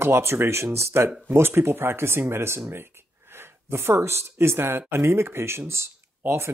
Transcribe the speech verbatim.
medical observations that most people practicing medicine make. The first is that anemic patients often